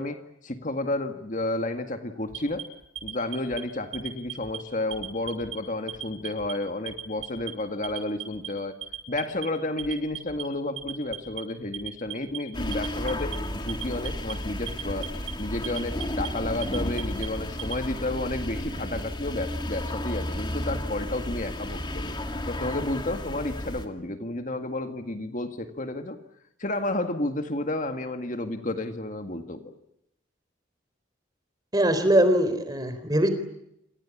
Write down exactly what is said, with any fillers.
আমি শিক্ষকতার লাইনে চাকরি করছি না, কিন্তু আমিও জানি চাকরিতে কী কী সমস্যা হয়। বড়দের কথা অনেক শুনতে হয়, অনেক বসেদের কথা গালাগালি শুনতে হয়। ব্যবসা করাতে আমি যে জিনিসটা আমি অনুভব করেছি, ব্যবসা করাতে সেই জিনিসটা নেই। তুমি ব্যবসা করাতে ঝুঁকি অনেক, তোমার নিজের নিজেকে অনেক টাকা লাগাতে হবে, নিজেকে অনেক সময় দিতে হবে, অনেক বেশি খাটাখাটিও ব্যবসাতেই আছে, কিন্তু তার ফলটাও তুমি একা করতে হবে। তো তোমাকে বলতে হবে তোমার ইচ্ছাটা কোন দিকে। তুমি যদি আমাকে বলো তুমি কি কি গোল সেট করে রেখেছো, সেটা আমার হয়তো বুঝতে সুবিধা হবে, আমি আমার নিজের অভিজ্ঞতা হিসেবে আমি বলতেও পারি। হ্যাঁ, আসলে আমি ভেবে